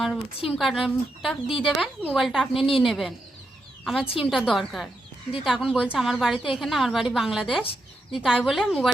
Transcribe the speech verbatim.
আমার সিম কার্ডটা দিয়ে দেবেন, মোবাইলটা আপনি নিয়ে নেবেন, আমার সিমটা দরকার। দি তখন বলছে আমার বাড়িতে এখানে, আমার বাড়ি বাংলাদেশ। দি তাই বলে মোবাইল